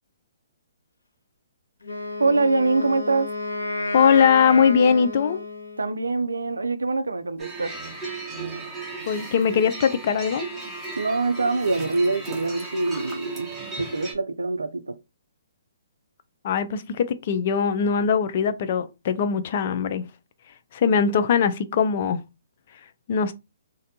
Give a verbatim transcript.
Hola, Janine, ¿cómo estás? Hola, muy bien. ¿Y tú? También bien. Oye, qué bueno que me contestas. ¿Por qué me querías platicar algo? No, estaba medio aburrida y quería ver si, si te querías platicar un ratito. Ay, pues fíjate que yo no ando aburrida, pero tengo mucha hambre. Se me antojan así como, no,